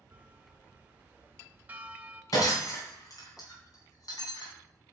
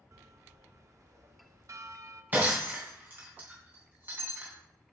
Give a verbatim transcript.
(no speech)